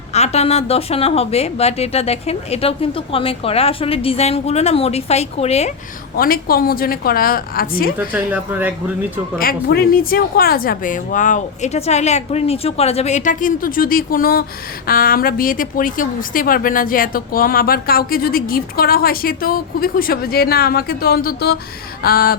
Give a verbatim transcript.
আট আনা দশ আনা হবে, বাট এটা দেখেন এটাও কিন্তু কমে করা, আসলে ডিজাইনগুলো না মডিফাই করে অনেক কম ওজনে করা আছে। এটা চাইলে আপনার এক ভরি নিচেও করা এক ভরি নিচেও করা যাবে। ওয়াও, এটা চাইলে এক ভরি নিচেও করা যাবে। এটা কিন্তু যদি কোনো আমরা বিয়েতে পরি কেউ বুঝতে পারবে না যে এত কম, আবার কাউকে যদি গিফট করা হয় সে তো খুবই খুশি হবে যে না আমাকে তো অন্তত